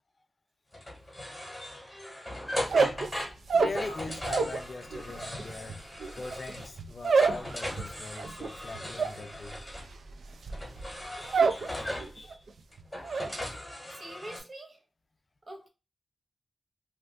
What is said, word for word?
Really feels timeless yesterday when their cousins walked out of the store so fluffy and decorated. Seriously? Okay,